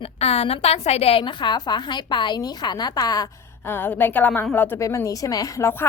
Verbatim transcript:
น้ำตาลทรายแดงนะคะฟ้าให้ไปนี่ค่ะหน้าตาในกระมังเราจะเป็นแบบนี้ใช่ไหมเราคว่